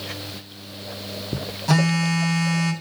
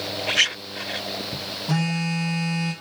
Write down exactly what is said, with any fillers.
(no speech)